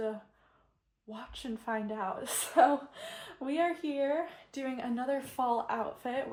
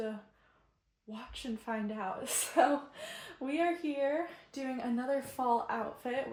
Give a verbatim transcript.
to watch and find out. So we are here doing another fall outfit.